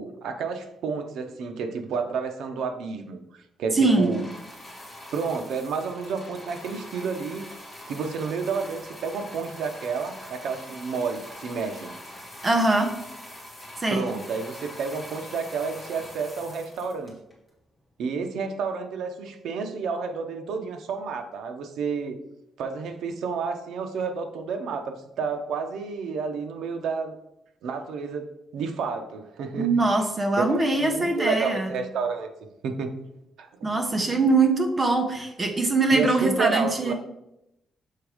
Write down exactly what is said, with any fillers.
aquelas pontes, assim, que é tipo atravessando o abismo. Que é Sim. tipo... Pronto, é mais ou menos uma ponte naquele estilo ali, que você no meio da ladeira, você pega uma ponte daquela, daquelas mole, que se mexem. Aham, uhum. Sei. Pronto, aí você pega uma ponte daquela e você acessa o restaurante. E esse restaurante, ele é suspenso e ao redor dele todinho é só mata. Aí você faz a refeição lá, assim, ao seu redor todo é mata. Você tá quase ali no meio da natureza de fato. Nossa, eu amei essa ideia. Esse restaurante. Nossa, achei muito bom. Isso me lembrou um restaurante...